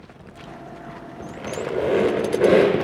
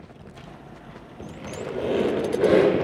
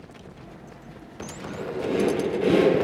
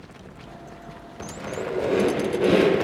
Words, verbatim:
(no speech)